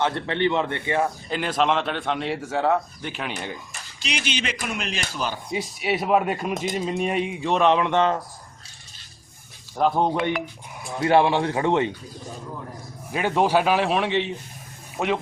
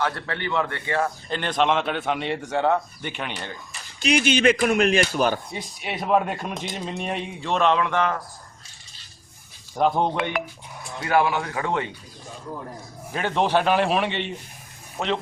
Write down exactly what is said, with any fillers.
ਅੱਜ ਪਹਿਲੀ ਵਾਰ ਦੇਖਿਆ, ਇੰਨੇ ਸਾਲਾਂ ਦਾ ਕਦੇ ਸਾਨੇ ਇਹ ਦੁਸਹਿਰਾ ਦੇਖਿਆ ਨਹੀਂ ਹੈਗਾ। ਕੀ ਚੀਜ਼ ਵੇਖਣ ਨੂੰ ਮਿਲਣੀ ਹੈ ਇਸ ਵਾਰ? ਇਸ ਇਸ ਵਾਰ ਦੇਖਣ ਨੂੰ ਚੀਜ਼ ਮਿਲਣੀ ਹੈ ਜੀ, ਜੋ ਰਾਵਣ ਦਾ ਰਥ ਹੋਊਗਾ ਜੀ, ਵੀ ਰਾਵਣ ਦਾ ਵੀ ਖੜੂਗਾ ਜੀ, ਜਿਹੜੇ ਦੋ ਸਾਈਡਾਂ ਵਾਲੇ ਹੋਣਗੇ ਜੀ, ਉਹ ਜੋ